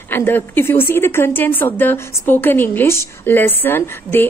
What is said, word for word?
And the, if you see the contents of the spoken English lesson, they